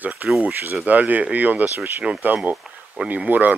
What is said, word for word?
za ključ, za dalje i onda su većinom tamo oni murano